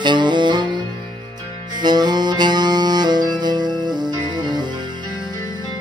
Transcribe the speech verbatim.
(no speech)